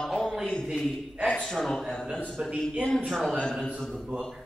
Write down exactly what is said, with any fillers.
only the external evidence, but the internal evidence of the book